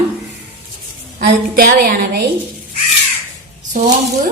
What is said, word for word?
அதுக்கு தேவையானவை சோம்பு,